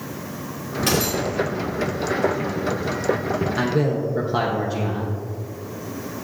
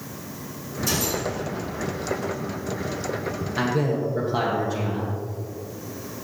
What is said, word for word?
I will, replied Morgiana.